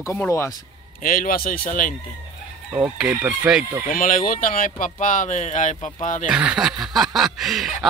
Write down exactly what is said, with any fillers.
¿Cómo lo hace? Él lo hace excelente. Ok, perfecto. Como le gustan al papá de, al papá de